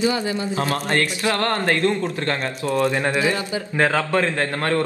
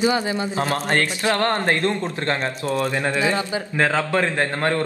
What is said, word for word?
அதே மாதிரி ஆமா எக்ஸ்ட்ராவா அந்த இதுவும் கொடுத்திருக்காங்க. சோ அது என்னது இந்த ரப்பர் இந்த இந்த மாதிரி ஒரு